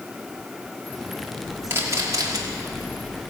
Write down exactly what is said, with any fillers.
(no speech)